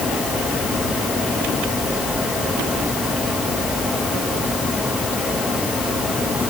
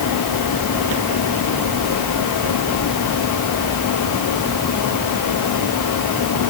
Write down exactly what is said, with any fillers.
(no speech)